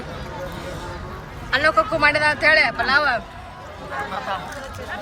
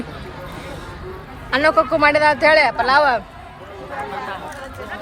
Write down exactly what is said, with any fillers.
ಅನ್ನೋ ಕೊಕ್ಕು ಮಾಡಿದ ಅಂತ ಹೇಳಿ ಪಲಾವ್